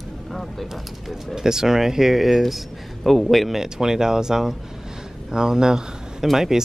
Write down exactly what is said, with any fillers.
I don't think I did that. This one right here is, oh, wait a minute, twenty dollars on. I don't know. It might be